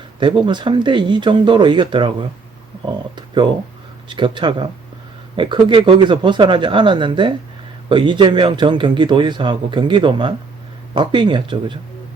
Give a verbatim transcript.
대부분 삼 대 이 정도로 이겼더라고요. 어, 투표 격차가 크게 거기서 벗어나지 않았는데 그 이재명 전 경기도지사하고 경기도만 박빙이었죠. 그죠?